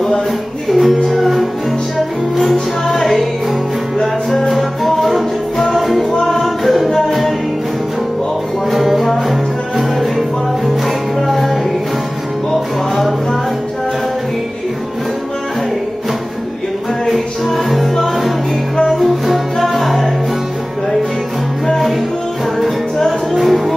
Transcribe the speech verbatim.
วันนี้เธอเป็นฉันนั้นใช่และเธอพร้อมจะฟังความข้างในบอกว่ารักเธอได้ฟังไม่ไกลบอกความรักเธอได้ยินหรือไม่ยังไม่ชัดฟังอีกครั้งก็ได้ได้ยินไหมเมื่อเธอถึง